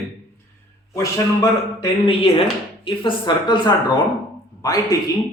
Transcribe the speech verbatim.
question number ten में ये है, if circles are drawn by taking